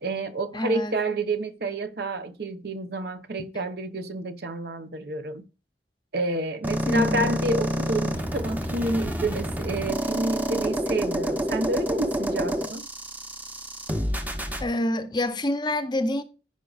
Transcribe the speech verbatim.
Ee, o Evet. karakterleri mesela yatağa girdiğim zaman karakterleri gözümde canlandırıyorum. Ee, Hı mesela hı. ben bir okuduğum kitabın filmini izlemesi, e, filmini izlemeyi sevmiyorum. Sen de öyle misin Cansu? Ee, ya filmler dediğin